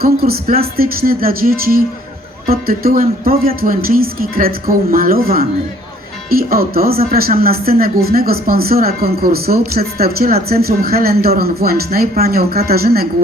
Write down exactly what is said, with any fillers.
konkurs plastyczny dla dzieci pod tytułem Powiat Łęczyński kredką malowany. I oto zapraszam na scenę głównego sponsora konkursu, przedstawiciela Centrum Helen Doron w Łęcznej, panią Katarzynę Głowę.